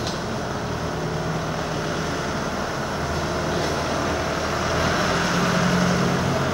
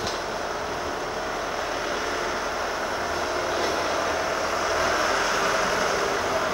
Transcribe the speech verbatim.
(no speech)